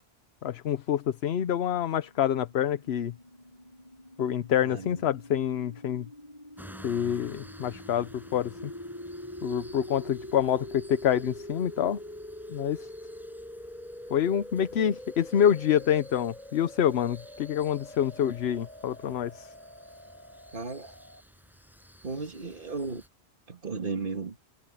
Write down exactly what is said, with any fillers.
Acho que um susto assim e deu uma machucada na perna que, por interna assim, Caramba. sabe? Sem, sem ter machucado por fora, assim. Por, por conta de, tipo, a moto ter caído em cima e tal. Mas foi um, meio que esse meu dia até então. E o seu, mano? O que que aconteceu no seu dia, hein? Fala pra nós. Cara, hoje eu acordei meio.